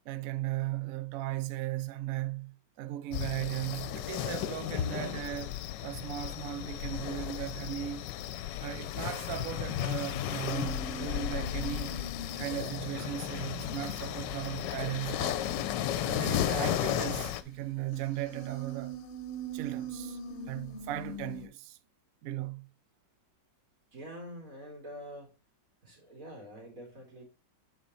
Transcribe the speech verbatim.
like and uh, the toys and uh, the cooking items. It is a broken that uh, the small small we can doing that honey. Uh, it not support that uh, uh, during like any kind of situations. It's not support our parents. That is the activities we can uh, generate at our uh, children's like five to ten years below. Yeah, and uh, s- yeah, I definitely